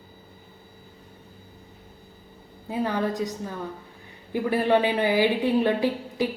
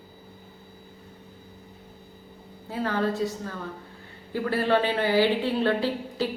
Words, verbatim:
నేను ఆలోచిస్తున్నావా? ఇప్పుడు ఇందులో నేను ఎడిటింగ్లో టిక్ టిక్